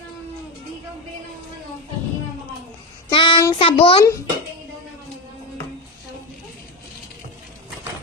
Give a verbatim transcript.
Hindi kami ng ano, sabi ni mama ka mo. Ng sabon?